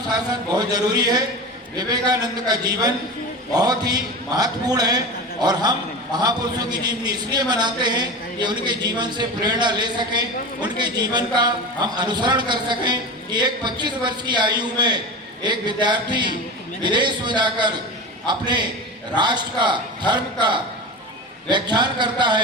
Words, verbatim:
शासन बहुत जरूरी है। विवेकानंद का जीवन बहुत ही महत्वपूर्ण है और हम महापुरुषों की जीवनी इसलिए बनाते हैं कि उनके जीवन से प्रेरणा ले सकें, उनके जीवन का हम अनुसरण कर सकें कि एक पच्चीस वर्ष की आयु में एक विद्यार्थी विदेश में जाकर अपने राष्ट्र का, धर्म का व्याख्यान करता है।